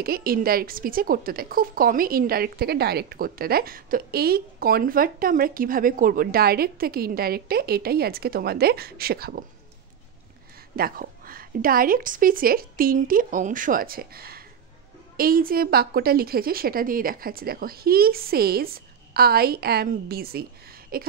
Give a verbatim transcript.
থেকে ইনডাইরেক্ট স্পিচে করতে দেয়, খুব কমই ইনডাইরেক্ট থেকে ডাইরেক্ট করতে দেয়। তো এই কনভার্টটা আমরা কিভাবে করব ডাইরেক্ট থেকে ইনডাইরেক্টে, এটাই আজকে তোমাদের শেখাবো। দেখো, ডাইরেক্ট স্পিচের তিনটি অংশ আছে। এই যে বাক্যটা লিখেছি সেটা দিয়ে দেখাচ্ছি। দেখো, হি সেজ আই অ্যাম বিজি।